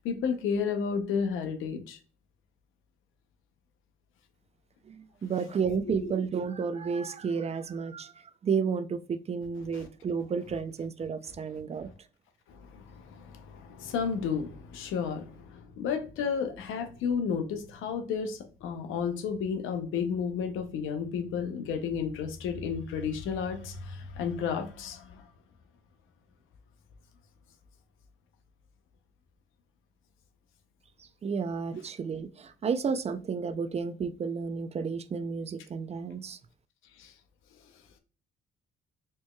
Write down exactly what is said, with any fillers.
People care about their heritage. But young people don't always care as much. They want to fit in with global trends instead of standing out. Some do, sure. But uh, have you noticed how there's uh, also been a big movement of young people getting interested in traditional arts and crafts? Yeah, actually, I saw something about young people learning traditional music and dance.